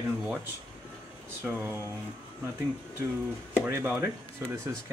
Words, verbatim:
and watch, so nothing to worry about it. So this is